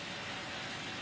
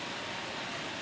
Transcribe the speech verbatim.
(no speech)